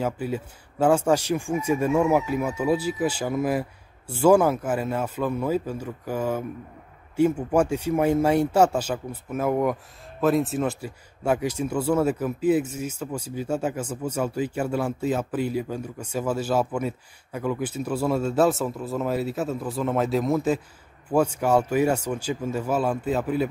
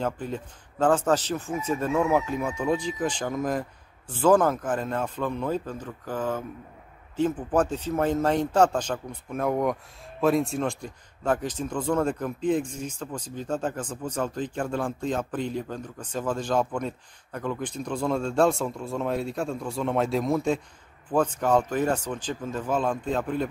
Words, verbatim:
aprilie. Dar asta și în funcție de norma climatologică și anume zona în care ne aflăm noi, pentru că timpul poate fi mai înaintat, așa cum spuneau părinții noștri. Dacă ești într-o zonă de câmpie, există posibilitatea ca să poți altui chiar de la întâi aprilie, pentru că seva deja a pornit. Dacă locuiești într-o zonă de deal sau într-o zonă mai ridicată, într-o zonă mai de munte, poți ca altoirea să o începi undeva la întâi aprilie.